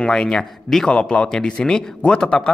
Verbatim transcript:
lainnya. Di kolom lautnya di sini gue tetapkan